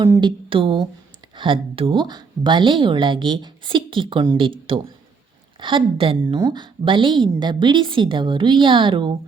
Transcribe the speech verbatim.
ಕೊಂಡಿತ್ತು. ಹದ್ದು ಬಲೆಯೊಳಗೆ ಸಿಕ್ಕಿಕೊಂಡಿತ್ತು. ಹದ್ದನ್ನು ಬಲೆಯಿಂದ ಬಿಡಿಸಿದವರು ಯಾರು?